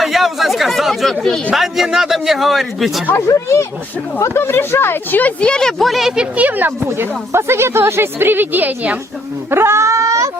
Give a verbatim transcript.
Я уже сказал, что да не надо мне говорить, ведь. А жюри потом решает, чье зелье более эффективно будет, посоветовавшись с привидением. Раз,